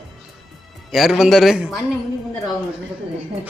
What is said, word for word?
ಯಾರು ಬಂದಾರೆ?